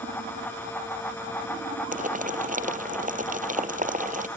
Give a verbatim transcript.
(no speech)